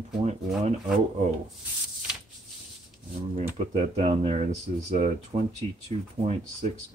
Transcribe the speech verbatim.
point one hundred. And we're going to put that down there. This is uh, twenty-two point six